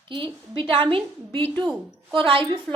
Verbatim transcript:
कि vitamin B to को riboflavin